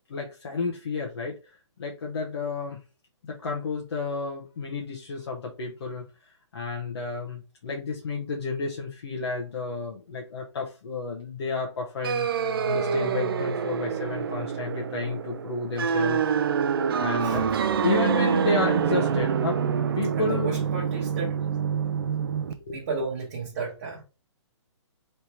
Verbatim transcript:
like silent fear, right? Like uh, that uh, that controls the many decisions of the people. And um, like this make the generation feel as the like a tough, uh, they are performing on the stage by twenty-four by seven, constantly trying to prove themselves. And uh, even when they are exhausted, uh, And the people. worst part is that people only thinks that uh,